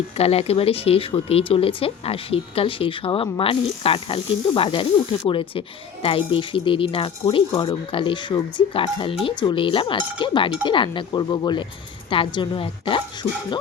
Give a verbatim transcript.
শীতকাল একেবারে শেষ হতেই চলেছে, আর শীতকাল শেষ হওয়া মানেই কাঁঠাল কিন্তু বাজারে উঠে পড়েছে। তাই বেশি দেরি না করেই গরমকালের সবজি কাঁঠাল নিয়ে চলে এলাম আজকে বাড়িতে রান্না করব বলে। তার জন্য একটা শুকনো